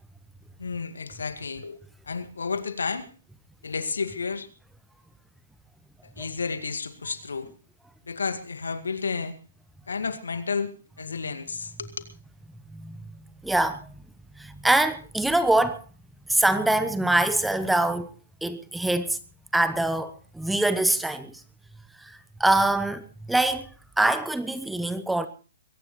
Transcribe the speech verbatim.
Hmm, exactly. And over the time, the less you fear, the easier it is to push through because you have built a kind of mental resilience. Yeah. And you know what? Sometimes my self doubt it hits at the weirdest times. Um, like I could be feeling